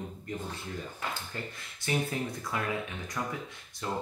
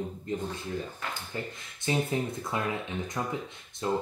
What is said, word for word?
be able to hear that. Okay, same thing with the clarinet and the trumpet. So